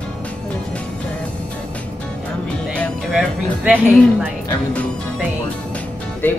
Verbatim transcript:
Everything. Everything. Like every little thing.